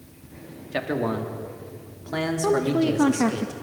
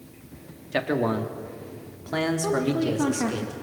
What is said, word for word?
Chapter one. Plans for Mikha's escape.